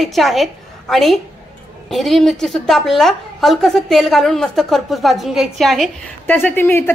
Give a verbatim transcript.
मिरच्या आहेत आणि हिरवी मिरची सुद्धा आपल्याला हलकसं तेल घालून मस्त खरपूस भाजून घ्यायची आहे। त्यासाठी मी इथं